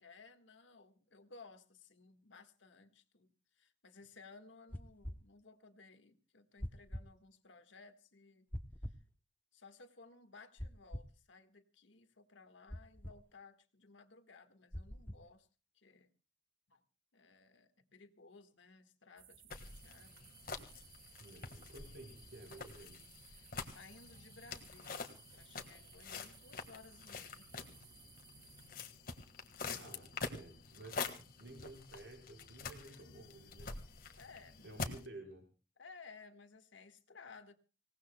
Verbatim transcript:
É, não, eu gosto, assim, bastante, tudo. Mas esse ano eu não, não vou poder ir, porque eu estou entregando alguns projetos e só se eu for num bate e volta, sair daqui, for para lá e voltar, tipo, de madrugada, mas eu não gosto, porque é, é perigoso, né? Estrada de madrugada. Quanto tempo que é você? Saindo de Brasília, para chegar em Goiânia, duas horas e meia. Não é nem tão perto, assim, mas nem tão longe, né? É. É um meio termo. É, mas assim, é estrada.